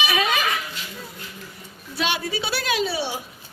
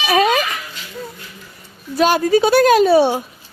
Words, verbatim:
যা দিদি কোথায় গেল?